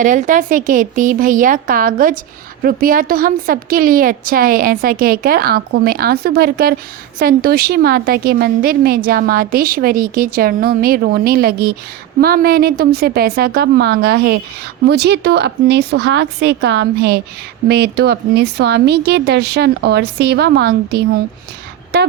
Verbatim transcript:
सरलता से कहती, भैया कागज़ रुपया तो हम सबके लिए अच्छा है। ऐसा कहकर आंखों में आंसू भरकर संतोषी माता के मंदिर में जा मातेश्वरी के चरणों में रोने लगी। माँ, मैंने तुमसे पैसा कब मांगा है? मुझे तो अपने सुहाग से काम है। मैं तो अपने स्वामी के दर्शन और सेवा मांगती हूँ। तब